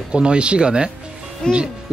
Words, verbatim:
この石がね、うん